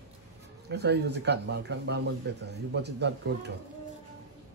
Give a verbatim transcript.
ไม่ใช่อยู่สกัดบางครั้งบางมันเป็นอะไรอยู่บ้านจิตดัดโกรธ